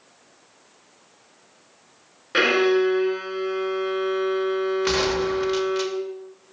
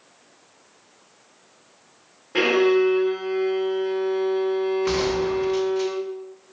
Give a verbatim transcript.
(no speech)